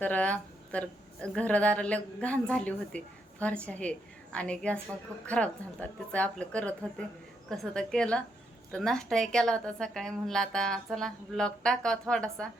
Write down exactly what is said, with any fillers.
तर तर घरदाराला घाण झाली होती फरशा हे, आणि गॅस पण खूप खराब झाला. तिचं आपलं करत होते कसं तर केलं. तर नाश्ता हे केला होता सकाळी. म्हणलं आता चला ब्लॉग टाकावा थोडासा.